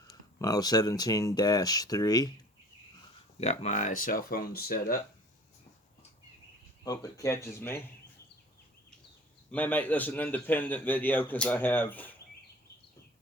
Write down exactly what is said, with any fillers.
Model seventeen dash three. Got my cell phone set up. Hope it catches me. May make this an independent video because I have